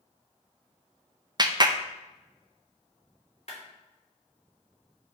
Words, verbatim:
(no speech)